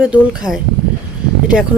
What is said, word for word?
দোল খায় এটা এখন